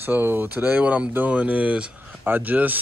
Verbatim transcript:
So today what I'm doing is I just